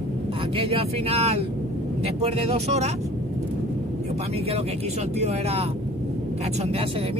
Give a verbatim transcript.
Aquello al final, después de dos horas, yo para mí que lo que quiso el tío era cachondearse de mí.